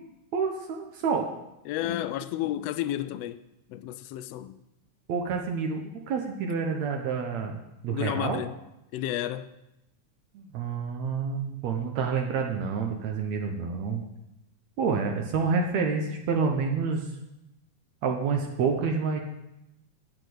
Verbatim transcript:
Poxa, só. É, eu acho que o Casemiro também vai estar nessa seleção. O Casimiro. O Casimiro era da, da- do Do Real Madrid. Real? Ele era. Ah, pô, não tava lembrado não do Casimiro não. Pô, é, são referências pelo menos algumas poucas, mas